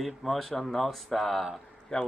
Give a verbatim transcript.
Deep motion noster. Here